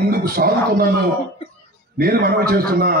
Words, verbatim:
ముందుకు సాగుతున్నాను నేను మనవి చేస్తున్నా.